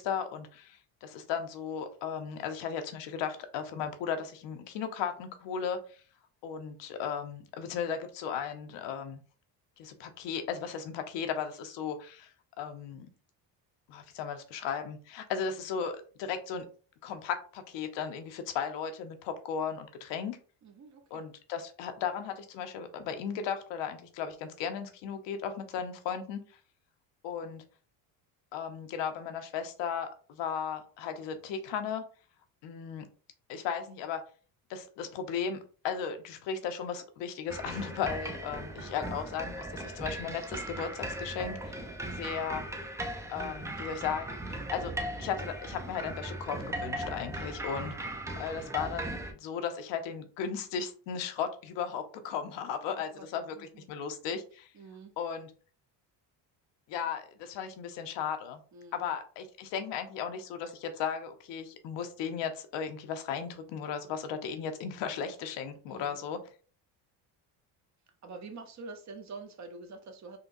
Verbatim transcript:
Und das ist dann so ähm, also, ich hatte ja zum Beispiel gedacht, äh, für meinen Bruder, dass ich ihm Kinokarten hole und, ähm beziehungsweise da gibt's so ein, ähm ja, so Paket also, was heißt 'n Paket, aber das ist so, ähm oh, wie soll man das beschreiben? Also, das ist so direkt so 'n Kompaktpaket dann irgendwie für zwei Leute mit Popcorn und Getränk. Mhm, okay. Und das ha daran hatte ich zum Beispiel bei ihm gedacht, weil er eigentlich, glaube ich, ganz gerne ins Kino geht, auch mit seinen Freunden. Und, ähm, genau, bei meiner Schwester war halt diese Teekanne. Hm, ich weiß nicht, aber das das Problem also, du sprichst da schon was Wichtiges an, weil, ähm, ich halt auch sagen muss, dass ich zum Beispiel mein letztes Geburtstagsgeschenk sehr, ähm, wie soll ich sagen also, ich hatte da ich habe mir halt einen Wäschekorb gewünscht eigentlich und, äh, das war dann so, dass ich halt den günstigsten Schrott überhaupt bekommen habe. Also, das war wirklich nicht mehr lustig. Mhm. Und ja, das fand ich 'n bisschen schade. Mhm. Aber ich ich denke mir eigentlich auch nicht so, dass ich jetzt sage: „Okay, ich muss denen jetzt irgendwie was reindrücken oder so was oder denen jetzt irgendwie was Schlechtes schenken oder so.“ Aber wie machst du das denn sonst? Weil du gesagt hast, du hat